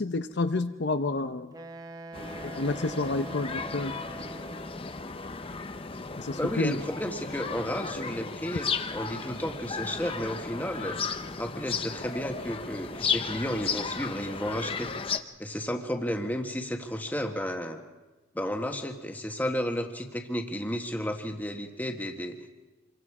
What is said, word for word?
Petit extra juste pour avoir un, un accessoire iPhone. Bah oui, le problème c'est qu'en rare, sur les prix, on dit tout le temps que c'est cher, mais au final, après, elle sait très bien que, que ses clients ils vont suivre et ils vont acheter. Et c'est ça le problème. Même si c'est trop cher, ben, ben on achète. Et c'est ça leur, leur petite technique. Ils misent sur la fidélité des, des,